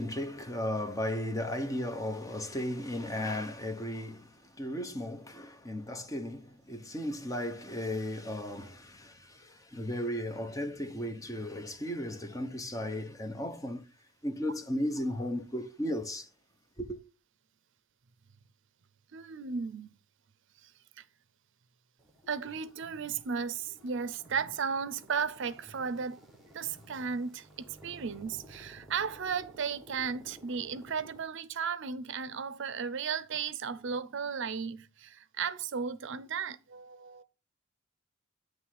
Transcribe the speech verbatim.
Trick uh, by the idea of uh, staying in an agriturismo in Tuscany. It seems like a, um, a very authentic way to experience the countryside and often includes amazing home cooked meals. Hmm. Agriturismus. Yes, that sounds perfect for the Tuscan experience. I've heard they can be incredibly charming and offer a real taste of local life. I'm sold on that.